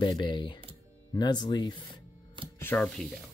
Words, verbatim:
Bebe, Nuzleaf, Sharpedo.